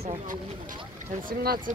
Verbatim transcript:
So, and some nuts.